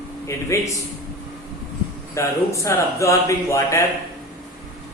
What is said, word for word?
in which the roots are absorbing water